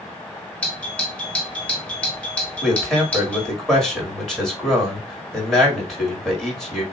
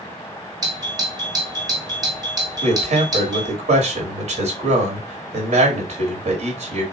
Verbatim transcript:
We have tampered with a question which has grown in magnitude by each year